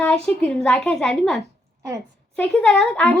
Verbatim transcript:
Ayşe günümüz arkadaşlar değil mi? Evet. sekiz Aralık arkadaşlar.